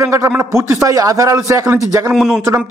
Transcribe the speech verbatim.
సంఘటన పూర్తి స్థాయి ఆధారాలు సేకరించి జగన్ ముందు ఉంచడం